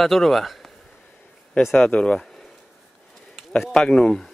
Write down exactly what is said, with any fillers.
La turba. Esa es la turba. La Sphagnum.